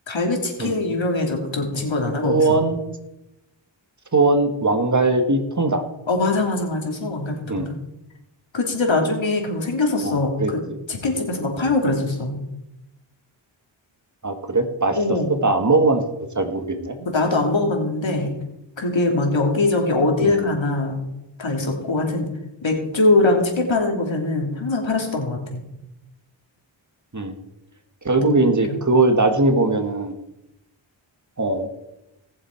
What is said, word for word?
응. 갈비치킨이 유명해졌진 건 알아, 거기서. 수원, 수원 왕갈비 통닭. 어, 맞아, 맞아, 맞아. 수원 응. 왕갈비통닭. 그 진짜 나중에 그거 어, 생겼었어. 그 그랬지. 치킨집에서 막 팔고 그랬었어. 아, 그래? 맛있었어? 어, 나 안 먹어봐서 잘 모르겠네. 뭐 나도 안 먹어봤는데, 그게 막 여기저기 어딜 가나 다 있었고, 하여튼 맥주랑 치킨 파는 곳에는 항상 팔았었던 것 같아. 응. 결국에 또, 이제 그걸 나중에 보면은, 어,